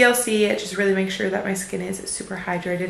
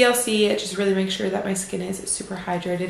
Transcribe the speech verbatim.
T L C, just really make sure that my skin is super hydrated